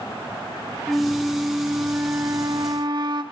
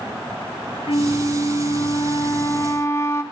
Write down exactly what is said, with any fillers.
(no speech)